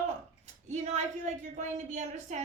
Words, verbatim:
You know, I feel like you're going to be understanding.